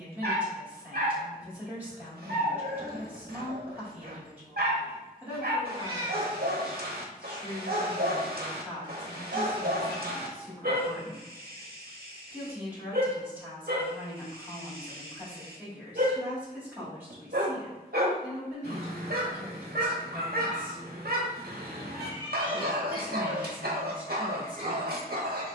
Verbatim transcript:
Admitted to this sanctum, visitors found the manager to be a small, puffy individual, but overall true thoughts and super important. Guilty interrupted his task of running up columns of impressive figures to ask his callers to be seated and open each of their characteristic weapons.